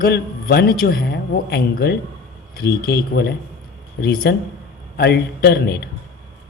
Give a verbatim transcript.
Angle one जो है वो एंगल थ्री के इक्वल है। Reason alternate